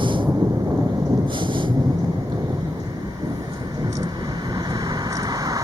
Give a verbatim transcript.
(no speech)